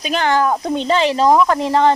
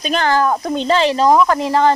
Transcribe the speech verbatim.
Kasi nga, tumilay, no? Kanina nga